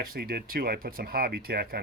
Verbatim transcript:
Actually did too. I put some hobby tack on